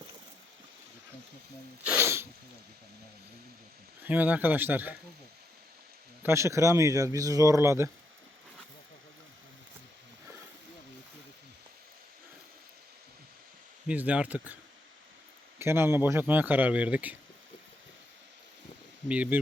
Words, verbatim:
Evet arkadaşlar. Taşı kıramayacağız. Bizi zorladı. Biz de artık kenarını boşaltmaya karar verdik. Bir, bir